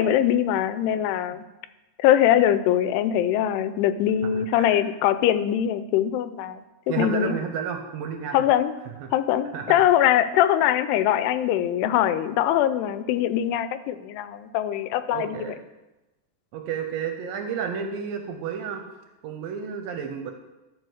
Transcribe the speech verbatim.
vẫn được đi mà, nên là thôi thế là được rồi. Em thấy là được đi À, sau này có tiền đi thì sướng hơn là trước nghe hấp dẫn không? Nghe đây. hấp dẫn không? Muốn đi Nga Hấp không? dẫn, hấp dẫn. Chắc hôm nay chắc hôm nay em phải gọi anh để hỏi rõ hơn là kinh nghiệm đi Nga các kiểu như nào, xong rồi apply Ok, đi vậy. ok, ok. Thì anh nghĩ là nên đi cùng với à, cùng với gia đình, bởi